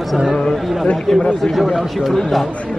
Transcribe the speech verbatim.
Další fronta.